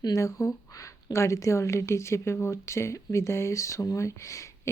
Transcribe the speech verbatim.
দেখো গাড়িতে অলরেডি চেপে পড়ছে বিদায়ের সময়।